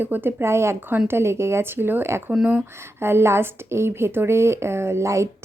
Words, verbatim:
করতে প্রায় এক ঘন্টা লেগে গেছিলো। এখনও লাস্ট এই ভেতরে লাইট